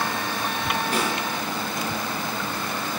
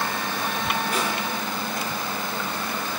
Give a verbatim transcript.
(no speech)